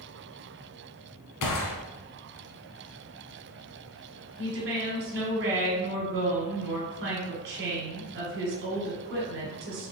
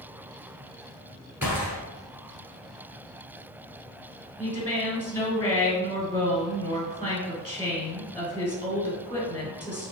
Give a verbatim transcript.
He demands no rag nor bone nor clank of chain of his old equipment to